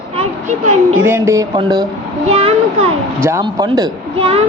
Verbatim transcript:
ఇదేంటి పండు? జామ పండు.